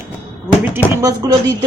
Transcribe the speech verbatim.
মুরগির টিফিন বক্সগুলো দিতে